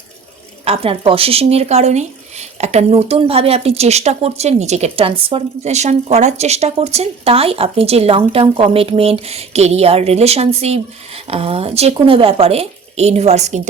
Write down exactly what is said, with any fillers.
আপনার পসেশনের কারণে একটা নতুনভাবে আপনি চেষ্টা করছেন, নিজেকে ট্রান্সফরমেশন করার চেষ্টা করছেন, তাই আপনি যে long term commitment, career, relationship, যে কোনো ব্যাপারে ইউনিভার্স কিন্তু